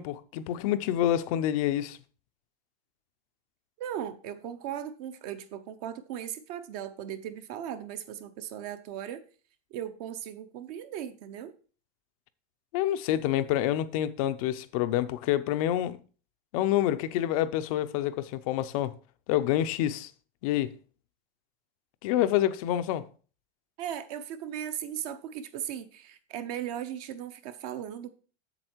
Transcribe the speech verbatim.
Por que, por que motivo ela esconderia isso? Não, eu concordo com, eu, tipo, eu concordo com esse fato dela poder ter me falado, mas se fosse uma pessoa aleatória, eu consigo compreender, entendeu? Eu não sei também, pra- eu não tenho tanto esse problema, porque pra mim é um, é um número. O que que ele, vai- a pessoa vai fazer com essa informação? Então, eu ganho X. E aí? O que que vai fazer com essa informação? É, eu fico meio assim só porque, tipo assim, é melhor a gente não ficar falando.